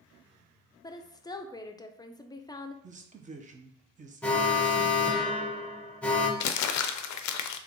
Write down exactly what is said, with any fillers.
But a still greater difference would be found. This division is